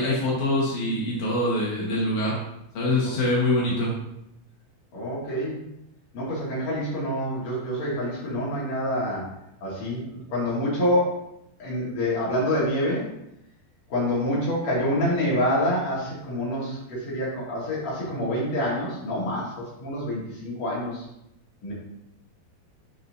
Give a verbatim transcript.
Hay fotos y, y todo de- del lugar, ¿sabes? Se ve muy bonito. Ok. No, pues acá en Jalisco no, yo, yo soy de Jalisco y no, no hay nada así. Cuando mucho, en- de- hablando de nieve, cuando mucho cayó una nevada hace como unos, ¿qué sería? Co- Hace, hace como veinte años, no más, hace como unos veinticinco años. Ne-